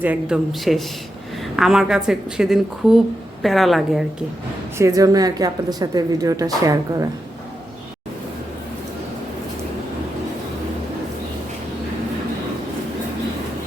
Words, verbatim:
একদম শেষ। আমার কাছে সেদিন খুব প্যারা লাগে আর কি, সেজন্য আর কি আপনাদের সাথে ভিডিওটা শেয়ার করা।